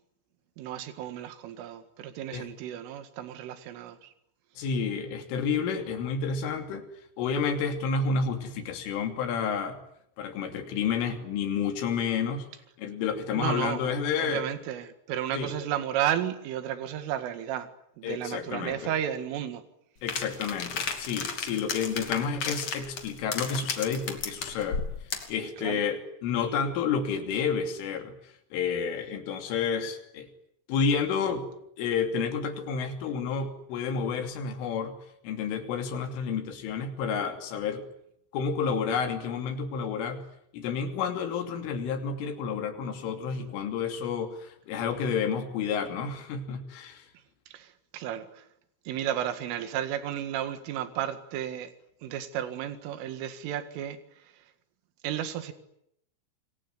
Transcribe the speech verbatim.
No así como me lo has contado, pero tiene Es- sentido, ¿no? Estamos relacionados. Sí, es terrible, es muy interesante. Obviamente esto no es una justificación para, para cometer crímenes, ni mucho menos. Eh, De lo que estamos No, hablando es no, de... obviamente, pero una cosa es Sí, la moral y otra cosa es la realidad de la naturaleza y exactamente. del mundo. Exactamente. Sí, sí, lo que intentamos es, es explicar lo que sucede y por qué sucede. Claro. Este, no tanto lo que debe ser. Eh, entonces, eh, pudiendo eh, tener contacto con esto, uno puede moverse mejor, entender cuáles son nuestras limitaciones para saber cómo colaborar, en qué momento colaborar y también cuando el otro en realidad no quiere colaborar con nosotros y cuando eso es algo que debemos cuidar, ¿no? Claro. Y mira, para finalizar ya con la última parte de este argumento, él decía que en la sociedad